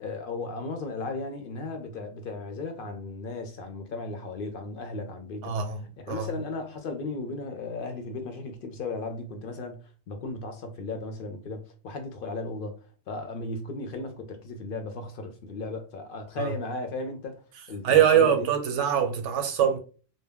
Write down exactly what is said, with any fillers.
آه، او أو معظم الالعاب يعني انها بتع- بتعزلك عن الناس، عن المجتمع اللي حواليك، عن اهلك، عن بيتك. اه يعني اه مثلا انا حصل بيني وبين آه، اهلي في البيت مشاكل كتير بسبب الالعاب دي. كنت مثلا بكون متعصب في اللعبه مثلا وكده، وحد يدخل عليا الاوضه فاما يفقدني، يخليني افقد تركيزي في اللعبه، فاخسر في اللعبه، فاتخانق اه معاه، فاهم انت ايوه التوتر ايوه، اللي بتقعد تزعق وبتتعصب.